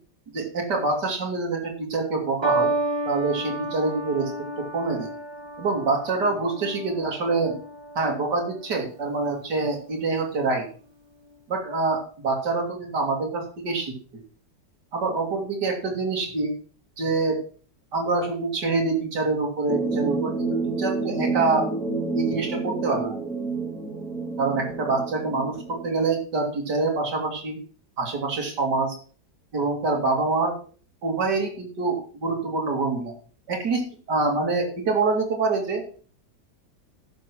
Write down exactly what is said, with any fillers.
যে একটা বাচ্চার সামনে যদি একটা টিচারকে বকা হয়, তাহলে সেই টিচারের কিন্তু রেসপেক্টটা কমে যায়। এবং বাচ্চাটাও বুঝতে শিখে যে আসলে হ্যাঁ, বকা দিচ্ছে তার মানে হচ্ছে এটাই হচ্ছে রাইট। বাট বাচ্চারা তো কিন্তু আমাদের কাছ থেকেই শিখবে। আবার অপরদিকে একটা জিনিস কি, যে আমরা শুধু ছেড়ে দিই টিচারের উপরে টিচারের উপরে, কিন্তু টিচার তো একা এই জিনিসটা করতে পারবে না। কারণ একটা বাচ্চাকে মানুষ করতে গেলে তার টিচারের পাশাপাশি আশেপাশের সমাজ এবং তার বাবা মা উভয়েরই কিন্তু গুরুত্বপূর্ণ ভূমিকা। অ্যাটলিস্ট মানে এটা বলা যেতে পারে যে